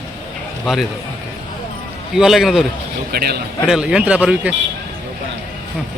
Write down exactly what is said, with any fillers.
ಭಾರಿ ಇದೆ. ಓಕೆ, ಇವೆಲ್ಲ ಏನದವು ರೀ? ಕಡೆಯಲ್ಲ ಕಡೆಯಲ್ಲ ಏನು ವ್ಯಾಪಾರ ಇವಕ್ಕೆ? ಹ್ಞೂ